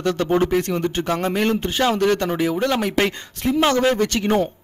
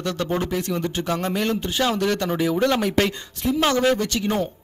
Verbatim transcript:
போடு பேசி வந்துட்டு இருக்காங்க. மேலும் த்ரிஷா வந்து தன்னுடைய உடல் அமைப்பை ஸ்லிம்மாகவே வச்சுக்கணும்